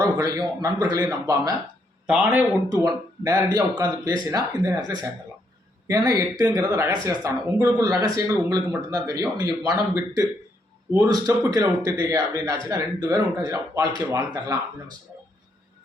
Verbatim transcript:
உறவுகளையும் நண்பர்களையும் நம்பாமல் தானே ஒன் டு ஒன் நேரடியாக உட்காந்து பேசினா இந்த நேரத்தில் சேர்ந்துடலாம். ஏன்னா எட்டுங்கிறது ரகசியஸ்தானம். உங்களுக்குள்ள ரகசியங்கள் உங்களுக்கு மட்டும்தான் தெரியும். நீங்கள் மனம் விட்டு ஒரு ஸ்டெப்பு கீழே விட்டுட்டீங்க அப்படின்னாச்சுன்னா ரெண்டு பேரும் விட்டாச்சுன்னா வாழ்க்கையை வாழ்ந்துடலாம் அப்படின்னு நம்ம சொல்லலாம்.